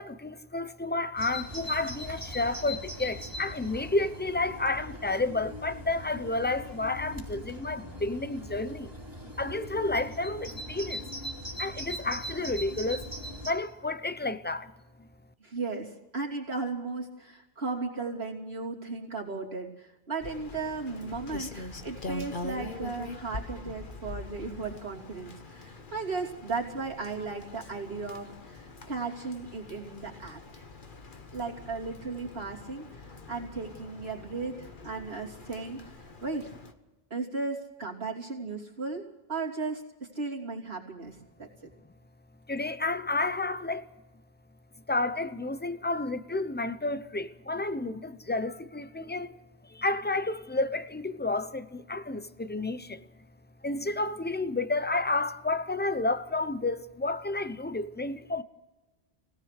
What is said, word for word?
cooking skills to my aunt who had been a chef for decades and immediately like I am terrible, but then I realized why I am judging my beginning journey against her lifetime of experience. And it is actually ridiculous when you put it like that. Yes, and it almost comical when you think about it. But in the This moment, is it Down feels Alleyway like with a Ray. heart attack for the your confidence. I guess that's why I like the idea of catching it in the act, like uh, literally passing and taking a breath and uh, saying, "Wait, is this comparison useful or just stealing my happiness?" That's it. Today, and I have like started using a little mental trick. When I notice jealousy creeping in, I try to flip it into curiosity and inspiration. Instead of feeling bitter, I ask, what can I love from this? What can I do differently for